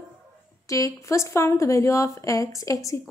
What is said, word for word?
take first found the value of x, x equals